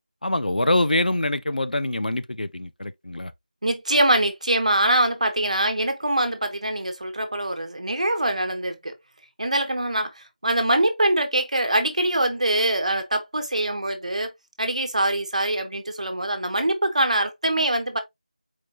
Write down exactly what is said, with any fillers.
ஆமாங்க. உறவு வேணும்னு நெனைக்கும்போது தான் நீங்க மன்னிப்பு கேட்பீங்க. கரெக்ட்டுங்களா? நிச்சயமா, நிச்சயமா. ஆனா வந்து பார்த்தீங்கன்னா, எனக்கும் வந்து பார்த்தீங்கன்னா, நீங்க சொல்ற போல ஒரு ஸ் நிகழ்வு நடந்திருக்கு. எந்த அளவுக்குன்னா, நான் அந்த மன்னிப்புன்ற கேட்க அடிக்கடி வந்து அ தப்பு செய்யும்பொழுது, அடிக்கடி சாரி, சாரி அப்டின்ட்டு சொல்லும்போது, அந்த மன்னிப்புக்கான அர்த்தமே வந்து